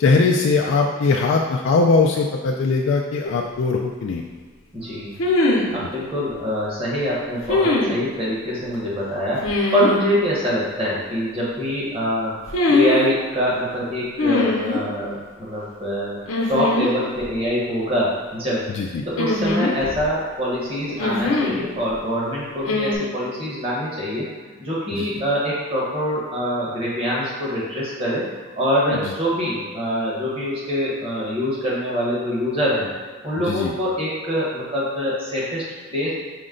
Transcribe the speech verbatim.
चेहरे से, आपके हाथ हाव-भाव से पता चलेगा कि आप चोर हो कि नहीं? जी। हाँ, बिल्कुल अ, सही आपने बहुत हुँ। सही तरीके से मुझे बताया और हुँ। मुझे भी ऐसा लगता है कि जब भी अ, हुँ। एआई का मतलब एक हुँ, हुँ। अ, मतलब अ, हुँ, टॉप हुँ। लेवल पे एआई होगा जब, जी, जी। तो उस समय उहुँ। ऐसा पॉलिसीज़ आना उहुँ। चाहिए और गवर्नमेंट को भी ऐसी हुँ। पॉलिसीज़ लानी चाहिए, जो कि जी, जी। अ, एक प्रॉपर अ, ग्रीवियंस को रिड्रेस करे और जी, जी। जो भी अ, जो भी उसके अ, यूज़ करने वाले जो यूज़र हैं, उन जी, लोगों जी। को एक मतलब सेफेस्ट प्लेस